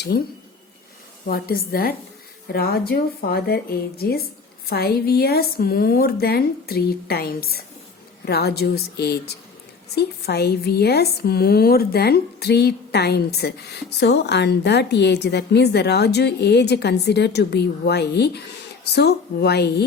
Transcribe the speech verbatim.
What is that? Raju father age is five years more than three times Raju's age. See, five years more than three times. So, and that age, that means the Raju age considered to be Y. So, Y